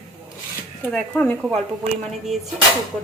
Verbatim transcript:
তো দেখো আমি খুব অল্প পরিমাণে দিয়েছি, খুব